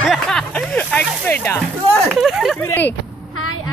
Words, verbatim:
Expert. Hi.